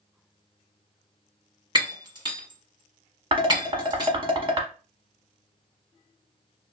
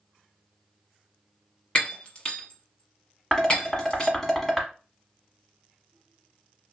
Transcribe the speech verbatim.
(no speech)